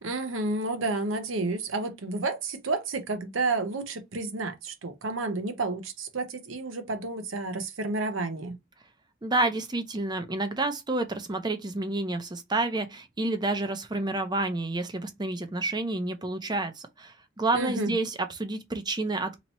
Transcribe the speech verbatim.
Мгм. Ну да, надеюсь. А вот бывают ситуации, когда лучше признать, что команду не получится сплотить, и уже подумать о расформировании? Да, действительно, иногда стоит рассмотреть изменения в составе или даже расформирование, если восстановить отношения не получается. Главное Мгм. здесь обсудить причины